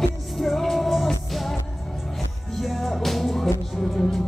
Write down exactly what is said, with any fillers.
Без спроса я ухожу.